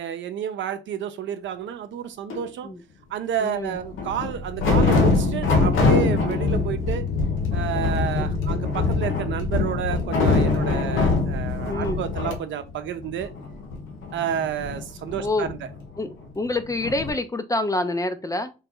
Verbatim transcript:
என்னையும் வாழ்த்தி ஏதோ சொல்லியிருக்காங்கன்னா அது ஒரு சந்தோஷம். அந்த கால் அந்த கால் முடிச்சுட்டு அப்படியே வெளியில் போயிட்டு அங்கே பக்கத்தில் இருக்க நண்பரோட கொஞ்சம் என்னோட அனுபவத்தெல்லாம் கொஞ்சம் பகிர்ந்து சந்தோஷமா இருந்தேன். உங்களுக்கு இடைவெளி கொடுத்தாங்களா அந்த நேரத்துல?